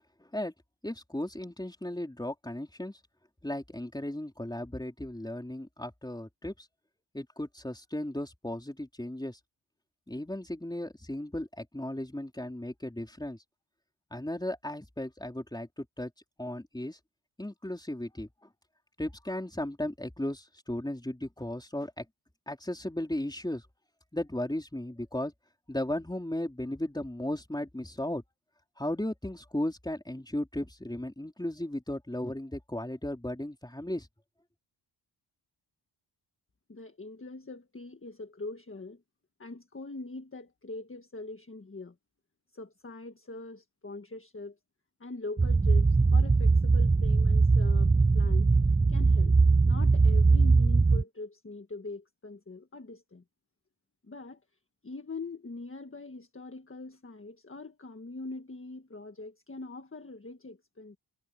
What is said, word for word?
Yet, if schools intentionally draw connections, like encouraging collaborative learning after trips, it could sustain those positive changes. Even signi- simple acknowledgement can make a difference. Another aspect I would like to touch on is inclusivity. Trips can sometimes exclude students due to cost or ac- accessibility issues. That worries me because the one who may benefit the most might miss out. How do you think schools can ensure trips remain inclusive without lowering the quality or burdening families? The inclusivity is a crucial, and school need that creative solution here. Subsides, uh, sponsorships, and local trips or a flexible payments uh, plans can help. Not every meaningful trips need to be expensive or distant, but even nearby historical sites or community projects can offer rich experience.